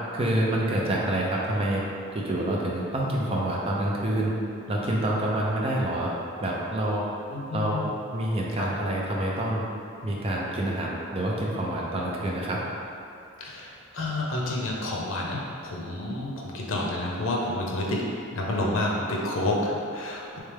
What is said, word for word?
คือมันเกิดจากอะไรครับ ทำไมจู่ ๆ เราถึงต้องกินของหวานตอนกลางคืน เรากินตอนกลางวันไม่ได้เหรอ? แบบเรา เรามีเหตุการณ์อะไร ทำไมต้องมีการกินอาหาร หรือว่ากินของหวานตอนกลางคืนน่ะครับ? อา เอาจริงอะ ของหวานอะ ผม ผมกินตลอดเลยนะ เพราะว่าผมเป็นคนที่ติดน้ำอัดลมมาก ผมติดโค้ก